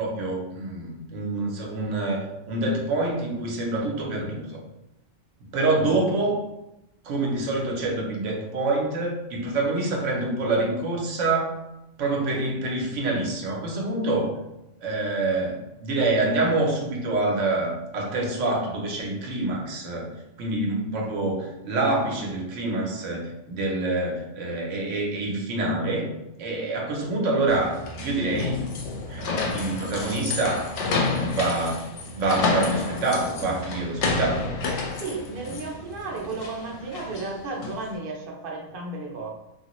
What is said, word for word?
Proprio, mhmm, un s un un dead point in cui sembra tutto perduto. Però dopo, come di solito c'è dopo il dead point, il protagonista prende un po' la rincorsa proprio per il per il finalissimo. A questo punto, ehm, direi andiamo subito al al terzo atto dove c'è il climax, quindi, mhmm, proprio l'apice del climax del ehm, e e e il finale. E a questo punto allora io direi il protagonista va va a fare lo spettacolo, va a finire lo spettacolo. Sì, nel mio finale, quello che ho immaginato, in realtà Giovanni riesce a fare entrambe le cose.